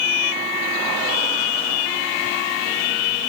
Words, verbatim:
(no speech)